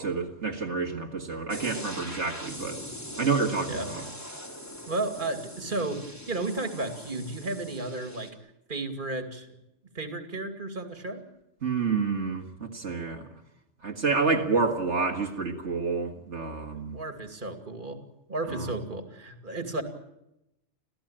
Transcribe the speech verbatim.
to the Next Generation episode. I can't remember exactly, but I know what you're talking yeah. about. Well, uh, so, you know, we talked about Q. Do you have any other, like, favorite favorite characters on the show? Hmm, let's say, uh, I'd say I like Worf a lot. He's pretty cool. Um, Worf is so cool. Worf um, is so cool. It's like,